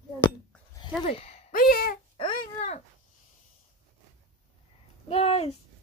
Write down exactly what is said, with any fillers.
Yazık. Yazık. Uy, uy. Guys.